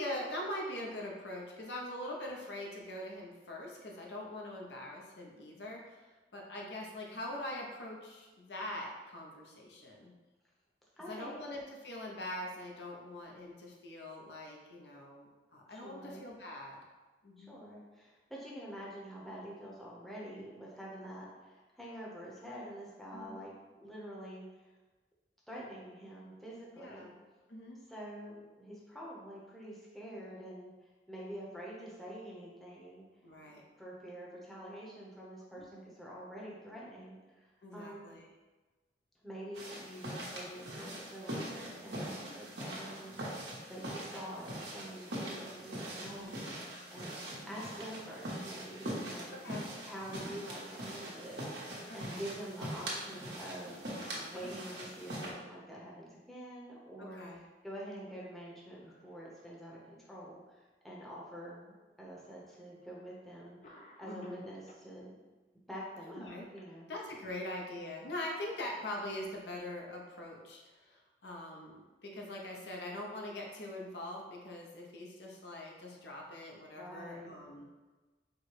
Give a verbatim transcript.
Yeah, that might be a good approach because I was a little bit afraid to go to him first because I don't want to embarrass him either. But I guess, like, how would I approach that conversation? Because I don't want it to feel embarrassed. And I don't want him to feel like, you know, uh, I don't want him to Sure, feel bad. Mhm. sure. But you can imagine how bad he feels already with having that hang over his head and this guy Mhm. like literally threatening him physically. Yeah. Mhm. So he's probably pretty scared and maybe afraid to say anything Right. for fear of retaliation from this person because they're already threatening. Um, Exactly. Maybe you just take it a little bit further and just tell him that you saw some videos of your son and ask them first, maybe, Okay. how would you like to handle this? And give them the option of waiting to see if something like that happens again, or Okay. go ahead and go to management before it spins out of control and offer, as I said, to go with them as a Mhm. witness to back them up, Okay. you know. That's a great idea. No, I think that probably is the better approach. Um, because like I said, I don't want to get too involved because if he's just like, just drop it, whatever, Right. um,